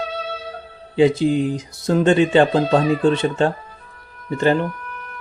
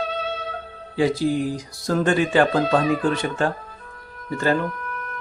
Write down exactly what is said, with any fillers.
याची सुंदररीत्या आपण पाहणी करू शकता मित्रांनो.